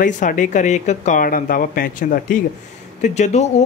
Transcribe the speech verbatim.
भाई साडे घरे एक कार्ड आंदा वा पेंशन दा, ठीक है। तो जदों वो